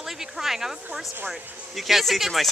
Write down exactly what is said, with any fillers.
I'll leave you crying. I'm a poor sport. You can't He's see through my